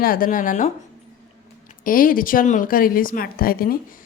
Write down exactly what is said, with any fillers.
ಅದನ್ನು ನಾನು ಈ ರಿಚುವಲ್ ಮೂಲಕ ರಿಲೀಸ್ ಮಾಡ್ತಾಯಿದ್ದೀನಿ.